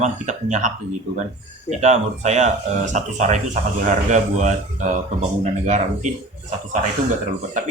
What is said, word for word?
memang kita punya hak gitu kan. Ya. Kita menurut saya uh, satu suara itu sangat berharga buat uh, pembangunan negara. Mungkin satu suara itu nggak terlalu berarti.